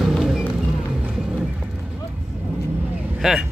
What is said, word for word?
Huh.